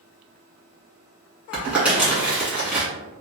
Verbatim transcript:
(no speech)